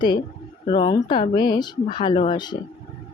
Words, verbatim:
করতে রঙটা বেশ ভালো আসে।